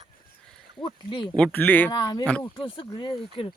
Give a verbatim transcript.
उठली उठली आणि आम्ही उठून सगळे हे केलं